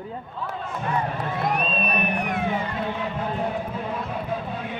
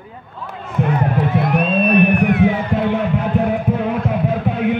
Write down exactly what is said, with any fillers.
Yesus